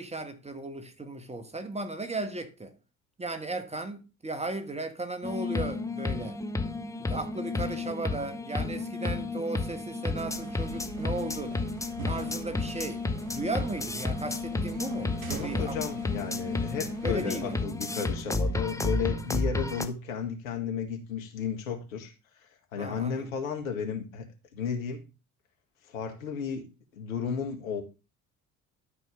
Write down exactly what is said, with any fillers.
işaretleri oluşturmuş olsaydı bana da gelecekti. Yani Erkan, ya hayırdır Erkan'a ne oluyor böyle? Aklı bir karış havada. Yani eskiden de o sessiz sedasız çocuk ne oldu tarzında bir şey duyar mıydı? Yani kastettiğim bu mu? Yok hocam, yani hep böyle akıl bir karış havada. Böyle bir yere dolup kendi kendime gitmişliğim çoktur. Hani Aha. annem falan da benim ne diyeyim farklı bir durumum o